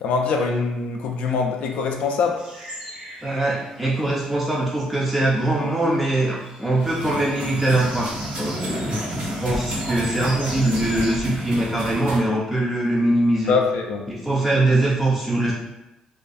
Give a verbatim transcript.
Comment dire, une Coupe du Monde éco-responsable? Euh, éco-responsable, je trouve que c'est un grand mot, mais on peut quand même limiter l'impact. Je pense que c'est impossible de le supprimer carrément, mais on peut le, le minimiser. Tout à fait. Il faut faire des efforts sur le